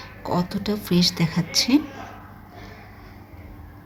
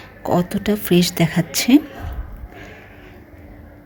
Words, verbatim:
কতটা ফ্রেশ দেখাচ্ছে।